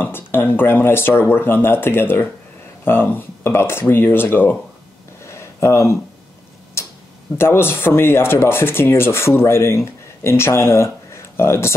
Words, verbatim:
And Graham and I started working on that together um, about three years ago. Um, that was, for me, after about fifteen years of food writing in China, uh, decided